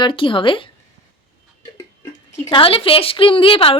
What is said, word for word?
আর কি হবে তাহলে ফ্রেশ ক্রিম দিয়ে